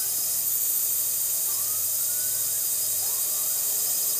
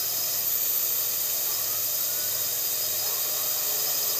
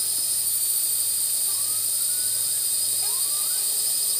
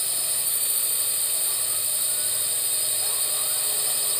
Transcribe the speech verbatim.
(no speech)